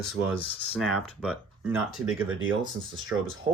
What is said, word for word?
This was snapped, but not too big of a deal since the strobe is holding.